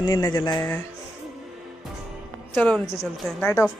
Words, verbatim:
ने जलाया है। चलो नीचे चलते हैं, लाइट ऑफ।